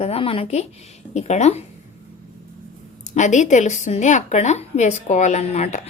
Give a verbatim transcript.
కదా మనకి ఇక్కడ అది తెలుస్తుంది, అక్కడ వేసుకోవాలన్నమాట.